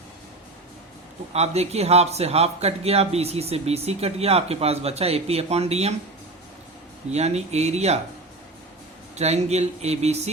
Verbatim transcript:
तो आप देखिए हाफ से हाफ कट गया, बीसी से बीसी कट गया, आपके पास बचा एपी अपॉन डीएम, यानी एरिया ट्रायंगल एबीसी